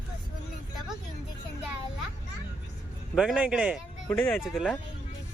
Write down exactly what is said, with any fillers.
बघ ना इकडे, कुठे जायचं तुला?